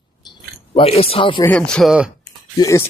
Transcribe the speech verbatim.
Like, it's time for him to, it's